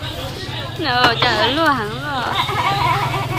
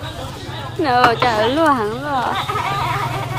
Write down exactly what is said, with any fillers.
Trời ơi, trời ơi, lúa hẳn lúa.